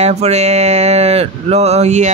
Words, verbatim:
তারপরে ইয়ে